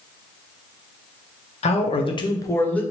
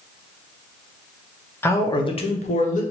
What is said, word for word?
How are the two poor